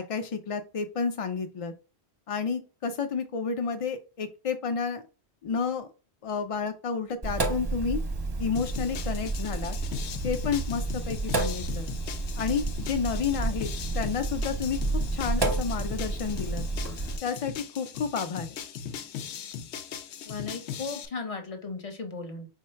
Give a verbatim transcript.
काय शिकलात ते पण सांगितलंत आणि कसं तुम्ही कोविडमध्ये एकटेपणा न अ, बाळगता उलटं त्यातून तुम्ही इमोशनली कनेक्ट झालात, हे पण मस्तपैकी सांगितलंत आणि जे नवीन आहेत त्यांनासुद्धा तुम्ही खूप छान असं मार्गदर्शन दिलंत. त्यासाठी खूप खूप आभार. मलाही खूप छान वाटलं तुमच्याशी बोलून.